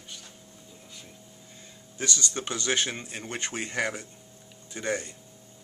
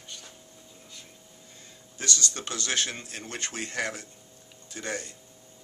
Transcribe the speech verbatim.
This is the position in which we have it today.